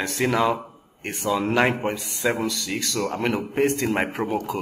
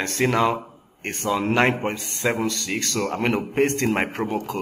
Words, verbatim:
And see now it's on nine point seven six, so I'm going to paste in my promo code.